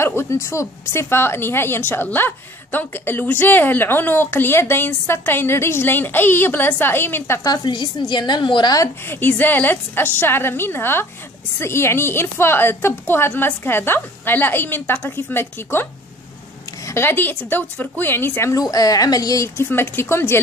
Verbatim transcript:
وتنتفوا بصفه نهائيه ان شاء الله. دونك الوجه، العنق، اليدين، الساقين، الرجلين، اي بلاصه اي منطقه في الجسم ديالنا المراد ازاله الشعر منها. يعني انفا طبقوا هذا الماسك هذا على اي منطقه كيف ما قلت لكم، غادي تبداو تفركوا يعني تعملوا عمليه كيف ما قلت لكم ديال